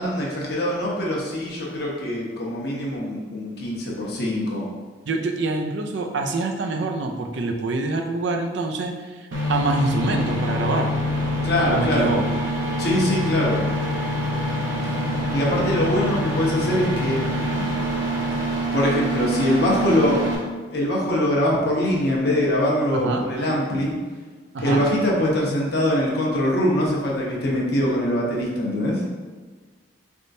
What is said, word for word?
tan exagerado no, pero sí, yo creo que como mínimo un, un quince por cinco. Yo, yo, y incluso así es hasta mejor, ¿no? Porque le podéis dejar jugar entonces a más instrumentos para grabar. Claro, claro. Sí, sí, claro. Y aparte lo bueno que puedes hacer es que, por ejemplo, si el bajo lo, el bajo lo grabás por línea en vez de grabarlo por el ampli, Ajá. el bajista puede estar sentado en el control room, no hace falta que esté metido con el baterista, ¿entendés?